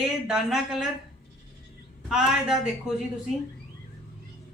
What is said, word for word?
ਇਹ ਦਾਨਾ ਕਲਰ ਆ ਇਹਦਾ ਦੇਖੋ ਜੀ ਤੁਸੀਂ